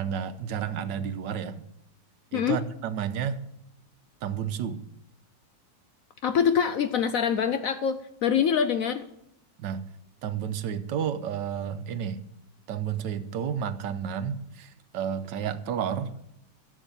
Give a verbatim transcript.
nggak jarang ada di luar ya. Itu ada Mm-mm. namanya tambunsu. Apa tuh Kak? Wih, penasaran banget aku. Baru ini loh dengar. Nah, tambunsu itu eh, ini, tambunsu itu makanan eh, kayak telur,